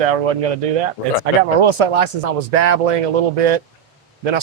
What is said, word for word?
I wasn't going to do that. It's, I got my real estate license. I was dabbling a little bit.